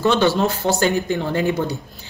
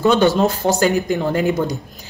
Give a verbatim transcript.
God does not force anything on anybody.